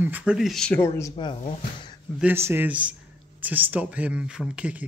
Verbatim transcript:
I'm pretty sure as well, this is to stop him from kicking.